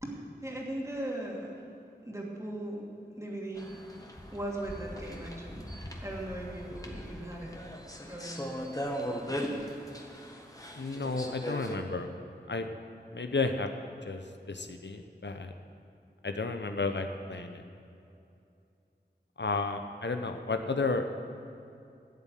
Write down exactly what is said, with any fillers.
Yeah, I think the the pool D V D was with that game actually. I don't know if you if you had it. So I downloaded it. No, I don't remember. I maybe I have just the C D, but I don't remember like playing it. Uh, I don't know what other